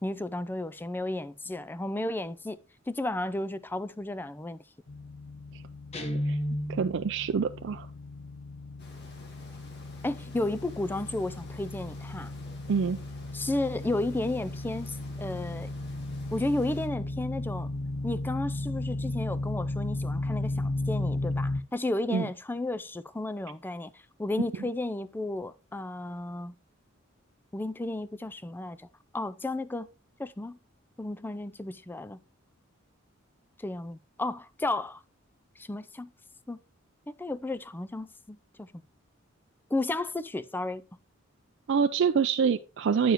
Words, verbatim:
女主当中有谁没有演技了，然后没有演技就基本上就是逃不出这两个问题。可能是的吧。哎，有一部古装剧我想推荐你看，嗯，是有一点点偏，呃，我觉得有一点点偏那种，你刚刚是不是之前有跟我说你喜欢看那个《想见你》，对吧？它是有一点点穿越时空的那种概念。嗯、我给你推荐一部，呃，我给你推荐一部叫什么来着？哦，叫那个叫什么？我怎么突然间记不起来了？这要命！哦，叫什么相思？哎，但又不是长相思，叫什么？古相思曲 ，sorry。哦，这个是好像也